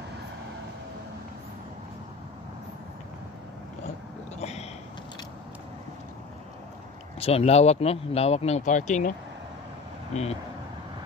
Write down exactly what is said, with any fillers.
So ang lawak, no? Lawak ng parking, no? Hmm.